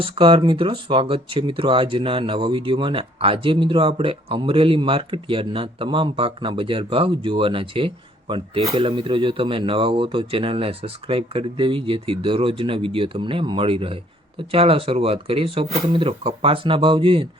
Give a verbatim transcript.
નમસ્કાર મિત્રો, સ્વાગત છે મિત્રો આજના નવા વિડીયોમાં. ને આજે મિત્રો આપણે અમરેલી માર્કેટ યાર્ડના તમામ પાકના બજાર ભાવ જોવાના છે. પણ તે પહેલાં મિત્રો જો તમે નવા હો તો ચેનલને સબસ્ક્રાઈબ કરી દેવી, જેથી દરરોજના વિડીયો તમને મળી રહે. તો ચાલો શરૂઆત કરીએ. સૌપ્રથમ મિત્રો કપાસના ભાવ જોઈએ